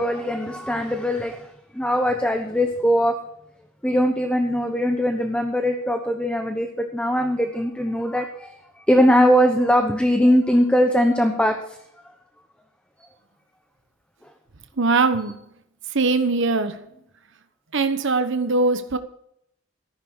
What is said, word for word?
Really understandable, like how our child days go off. We don't even know, we don't even remember it properly nowadays. But now I'm getting to know that even I was loved reading Tinkles and Champaks. Wow, same here. And solving those